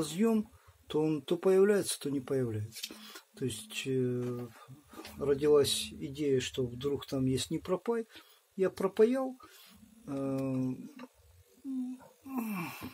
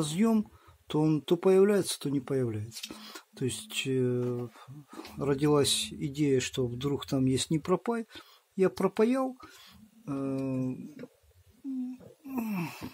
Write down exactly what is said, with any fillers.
разъем, то он то появляется, то не появляется. То есть э, родилась идея, что вдруг там есть непропай. Я пропаял. Э,